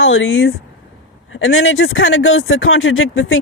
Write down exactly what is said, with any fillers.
And then it just kind of goes to contradict the thing.